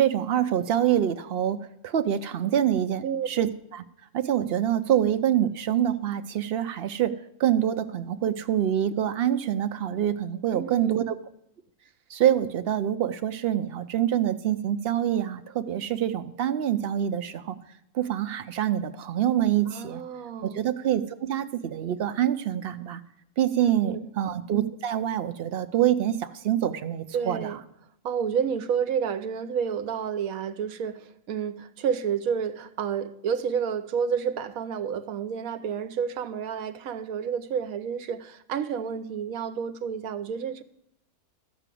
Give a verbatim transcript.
这种二手交易里头特别常见的一件事情吧。而且我觉得作为一个女生的话，其实还是更多的可能会出于一个安全的考虑，可能会有更多的顾虑。所以我觉得如果说是你要真正的进行交易啊，特别是这种单面交易的时候，不妨喊上你的朋友们一起，我觉哦，得可以增加自己的一个安全感吧。毕竟，嗯。呃，独自在外，我觉得多一点小心总是没错的。对，哦，我觉得你说的这点儿真的特别有道理啊，就是，嗯，确实就是，呃，尤其这个桌子是摆放在我的房间，那别人就是上门儿要来看的时候，这个确实还真是安全问题，一定要多注意一下。我觉得这是